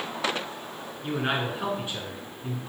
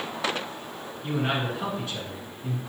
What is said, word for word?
You and I will help each other in